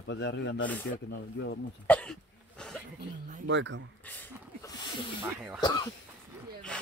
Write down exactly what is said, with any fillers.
Para de arriba andar limpiar que no llueva mucho. Voy, cama.